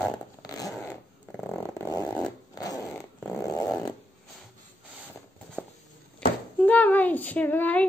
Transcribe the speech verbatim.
Давайте лайк.